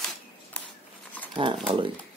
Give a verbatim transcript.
হ্যাঁ ভালোই।